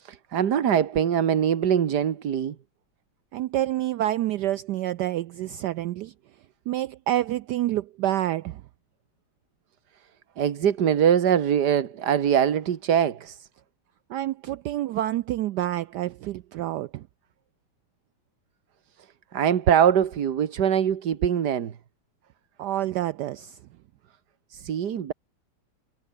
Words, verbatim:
I'm not hyping, I'm enabling gently. And tell me why mirrors near the exit suddenly make everything look bad. Exit mirrors are, re- are reality checks. I'm putting one thing back, I feel proud. I'm proud of you. Which one are you keeping then? All the others. See,